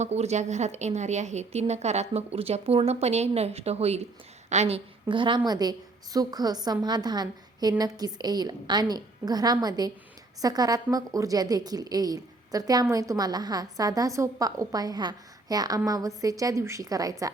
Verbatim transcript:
ऊर्जा घरात येणारी आहे ती नकारात्मक ऊर्जा पूर्णपणे नष्ट होईल आणि घरामध्ये सुख समाधान हे नक्कीच येईल आणि घरामध्ये सकारात्मक ऊर्जा देखील येईल. तर त्यामुळे तुम्हाला हा साधा सोपा उपाय हा ह्या अमावस्येच्या दिवशी करायचा